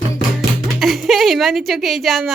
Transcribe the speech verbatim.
Eymen de çok heyecanlandı.